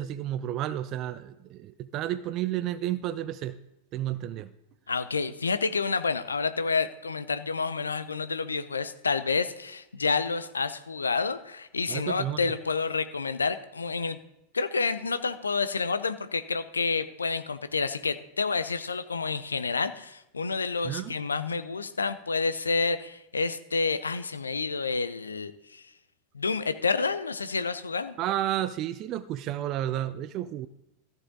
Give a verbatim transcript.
así como probarlo, o sea, está disponible en el Game Pass de P C, tengo entendido. Ah, ok, fíjate que una, bueno, ahora te voy a comentar yo más o menos algunos de los videojuegos, tal vez ya los has jugado, y si no, te los puedo recomendar en el... Creo que no te lo puedo decir en orden porque creo que pueden competir, así que te voy a decir solo como en general. Uno de los ¿Ah? que más me gustan puede ser este... Ay, se me ha ido el... Doom Eternal, no sé si lo has jugado. Ah, sí, sí lo he escuchado, la verdad. De hecho, jugué